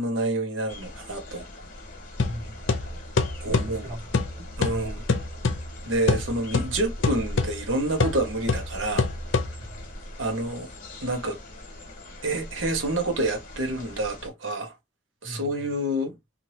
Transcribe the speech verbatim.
の内容になるのかなと思う。うん、でそのじゅっぷんでいろんなことは無理だからあのなんかえへえそんなことやってるんだとかそういう